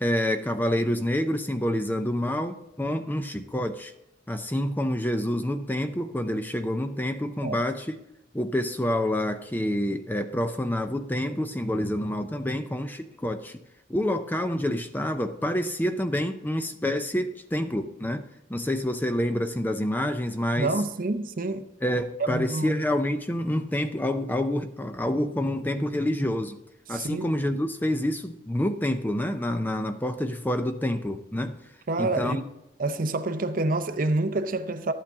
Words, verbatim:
é, cavaleiros negros simbolizando o mal com um chicote, assim como Jesus no templo, quando ele chegou no templo, combate o pessoal lá que é, profanava o templo, simbolizando o mal também, com um chicote. O local onde ele estava parecia também uma espécie de templo, né? Não sei se você lembra assim das imagens, mas Não, sim, sim. É, parecia realmente um, um templo, algo, algo, algo como um templo religioso. Assim sim. como Jesus fez isso no templo, né? Na, na, na porta de fora do templo, né? Cara, Então, e, assim, só para interromper, nossa, eu nunca tinha pensado